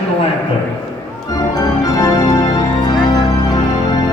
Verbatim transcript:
Lantern.